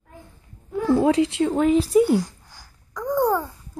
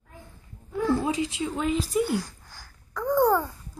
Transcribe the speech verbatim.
What did you, what do you see? Oh.